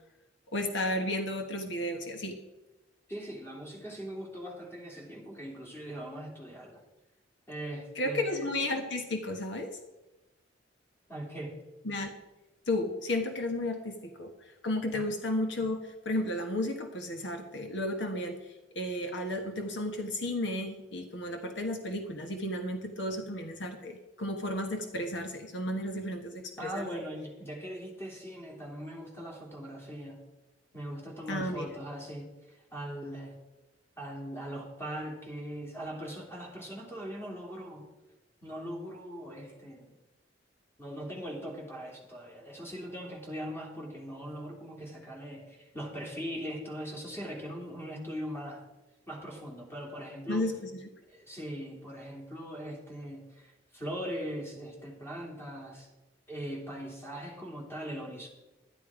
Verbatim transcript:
o estar viendo otros videos y así. Sí, sí, la música sí me gustó bastante en ese tiempo, que incluso yo dije, vamos a estudiarla. Creo que eres Este, muy artístico, ¿sabes? ¿a qué? Nada, tú, siento que eres muy artístico, como que te gusta mucho, por ejemplo, la música, pues es arte, luego también eh, habla- te gusta mucho el cine y como la parte de las películas y finalmente todo eso también es arte, como formas de expresarse, son maneras diferentes de Ah, expresarse. bueno, ya ya que dijiste cine, también me gusta la fotografía. Me gusta tomar Ah, mira, fotos así al, eh, al- a los parques, a la perso- a las personas todavía no logro, no logro, este, no, no tengo el toque para eso todavía. Eso sí lo tengo que estudiar más porque no logro como que sacarle los perfiles, todo eso. Eso sí requiere un, un estudio más, más profundo. Pero, por más ejemplo, específico. eh, sí, por ejemplo, este, flores, este, plantas, eh, paisajes como tal, el horizonte.